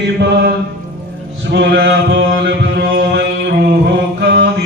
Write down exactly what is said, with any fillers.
Subhanahu wa ta'ala.